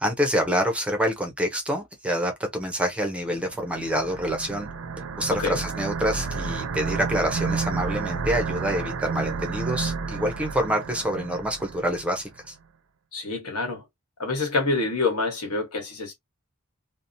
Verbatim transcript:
Antes de hablar, observa el contexto y adapta tu mensaje al nivel de formalidad o relación. Usar Ok, frases neutras y pedir aclaraciones amablemente ayuda a evitar malentendidos, igual que informarte sobre normas culturales básicas. sí, claro. A veces cambio de idioma si veo que así se